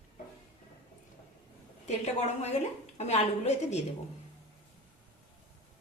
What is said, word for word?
তেলটা গরম হয়ে গেলে আমি আলুগুলো এতে দিয়ে দেবো।